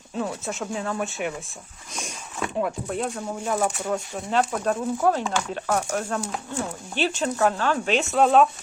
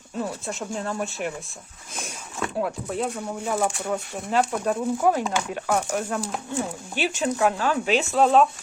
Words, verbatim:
Ну, це щоб не намочилося. От, бо я замовляла просто не подарунковий набір, а зам... ну, дівчинка нам вислала